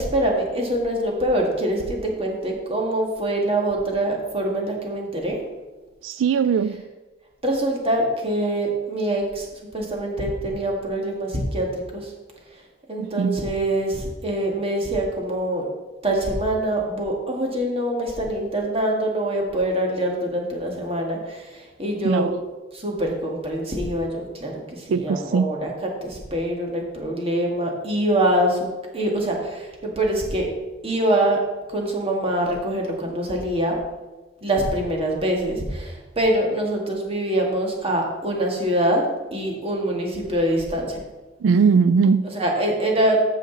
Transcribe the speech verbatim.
Espérame, eso no es lo peor. ¿Quieres que te cuente cómo fue la otra forma en la que me enteré? Sí, obvio. Resulta que mi ex supuestamente tenía problemas psiquiátricos. Entonces eh, me decía como tal semana, oye, no, me están internando, no voy a poder hablar durante una semana. Y yo, no. súper comprensiva, yo, claro que sí, sí pues amor, sí. Acá te espero, no hay problema. Iba, a su, y, o sea, lo peor es que iba con su mamá a recogerlo cuando salía las primeras veces, pero nosotros vivíamos a una ciudad y un municipio de distancia. Mm-hmm. O sea, era